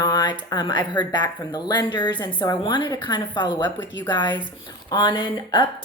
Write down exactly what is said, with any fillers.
not. Um, I've heard back from the lenders, and so I wanted to kind of follow up with you guys on an update